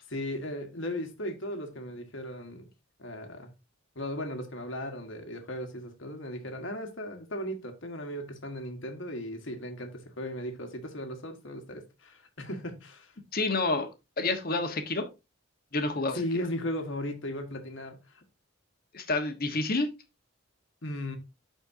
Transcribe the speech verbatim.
Sí, eh, lo he visto y todos los que me dijeron, eh, los, bueno, los que me hablaron de videojuegos y esas cosas, me dijeron, ah, no, está, está bonito. Tengo un amigo que es fan de Nintendo y sí, le encanta ese juego y me dijo, si te subes los subs, te va a gustar esto. Sí, no. ¿Ya has jugado Sekiro? Yo no he jugado Sí, es Sekiro. mi juego favorito, igual platinado. ¿Está difícil? Mm.